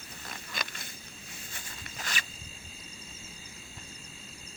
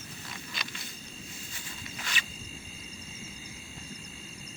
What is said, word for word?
(no speech)